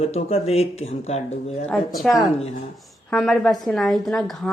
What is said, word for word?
तो का देख के हम काट डूबे यार। अच्छा हमारे पास के ना इतना घाम